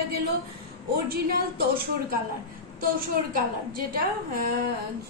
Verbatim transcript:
গেল original tussar colour, tussar colour যেটা